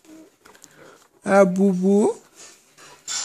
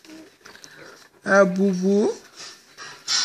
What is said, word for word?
Abubu